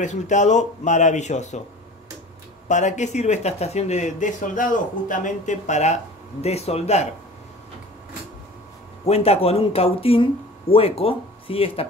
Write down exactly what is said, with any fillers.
Resultado maravilloso. ¿Para qué sirve esta estación de desoldado? Justamente para desoldar. Cuenta con un cautín hueco, ¿sí? Esta